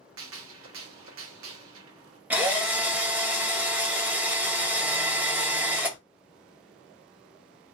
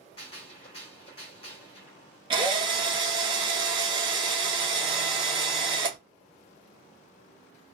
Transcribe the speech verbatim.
(no speech)